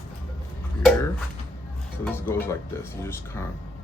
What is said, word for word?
here. So this goes like this. You just kind of